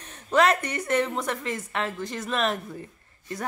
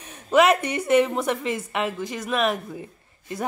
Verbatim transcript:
Why did you say Musafi is angry? She's not angry. She's